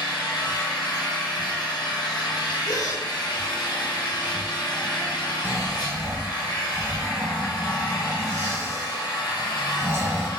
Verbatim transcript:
(no speech)